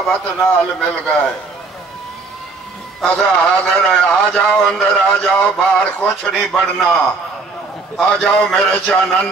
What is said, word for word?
बात नाल मिल गए असा हाजिर है। आ जाओ अंदर, आ जाओ, बाहर कुछ नहीं बढ़ना। आ जाओ मेरे चानन।